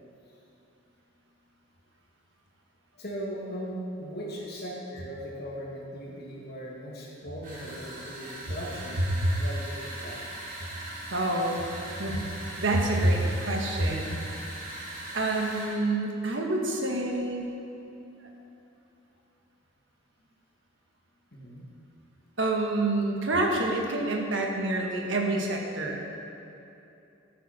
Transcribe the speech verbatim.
So, um, which sector of the government do you believe are most vulnerable to corruption rather than theft? Oh, that's a great question. Um, I would say Mm-hmm. um, corruption, it can impact nearly every sector